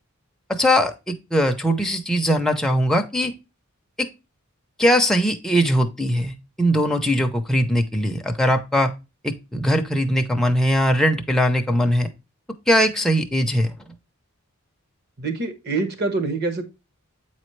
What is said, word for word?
अच्छा, एक छोटी-सी चीज़ जानना चाहूँगा कि एक क्या सही ऐज होती है इन दोनों चीज़ों को खरीदने के लिए? अगर आपका एक घर खरीदने का मन है या रेंट पे लाने का मन है, तो क्या एक सही ऐज है? देखिए, ऐज का तो नहीं कह सकते,